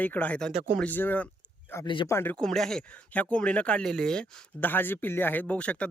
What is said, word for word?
इकडं आहेत आणि त्या कोंबडीचे आपले जे पांढरी कोंबडी आहे ह्या कोंबडीनं काढलेले दहा जी पिल्ले आहेत बघू शकता।